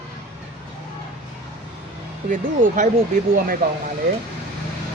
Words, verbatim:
ဒီသူ့ကိုခိုင်းဖို့ပေးဖို့ရမယ့်ကောင်ကလည်း